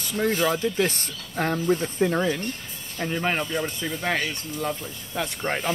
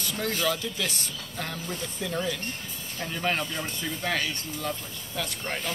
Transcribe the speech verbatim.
smoother. I did this um, with a thinner in, and you may not be able to see, but that is lovely. That's great. I'm